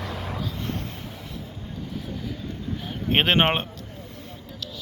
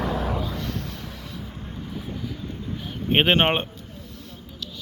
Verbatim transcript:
ਇਹਦੇ ਨਾਲ